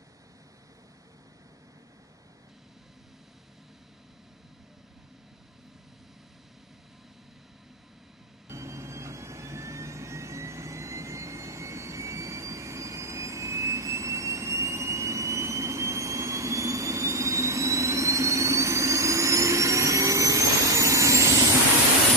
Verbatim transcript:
(no speech)